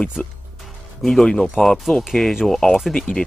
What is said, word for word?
こいつ緑のパーツを形状合わせて入れ